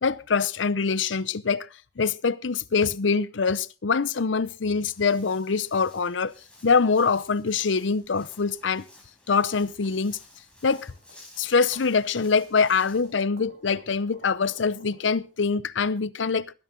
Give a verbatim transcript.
like trust and relationship, like respecting space build trust. When someone feels their boundaries are honored, they are more often to sharing thoughtful and thoughts and feelings. Like stress reduction, like by having time with like time with ourselves, we can think and we can like